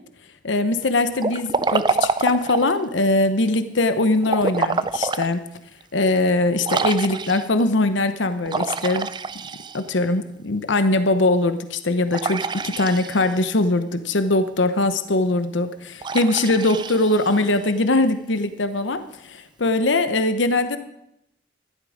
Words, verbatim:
Eee, mesela işte biz böyle küçükken falan eee, birlikte oyunlar oynardık işte. Eee, işte evcilikler falan oynarken böyle işte atıyorum anne baba olurduk işte ya da çocuk iki tane kardeş olurduk işte doktor hasta olurduk hemşire doktor olur ameliyata girerdik birlikte falan böyle e, genelde